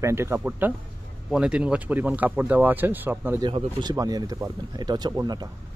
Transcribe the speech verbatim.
প্যান্টের কাপড়টা পৌনে তিন গজ পরিমাণ কাপড় দেওয়া আছে, সো আপনারা যেভাবে খুশি বানিয়ে নিতে পারবেন। এটা হচ্ছে ওড়নাটা।